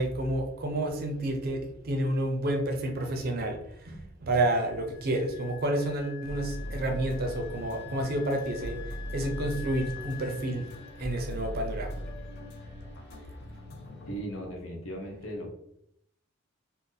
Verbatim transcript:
¿Cómo, cómo sentir que tiene uno un buen perfil profesional para lo que quieres? Como, ¿cuáles son algunas herramientas o cómo, cómo ha sido para ti ese, ese construir un perfil en ese nuevo panorama? Y no, definitivamente lo,